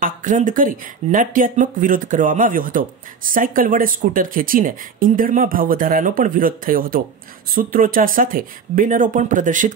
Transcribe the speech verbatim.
આક્રંદ કરી નાટ્યાત્મક વિરોધ કરવામાં આવ્યો હતો. સાયકલ વડે સ્કૂટર ખેંચીને ઈંધણમાં ભાવ વધારાનો પણ વિરોધ થયો હતો. સૂત્રોચ્ચાર સાથે બેનરો પણ પ્રદર્શિત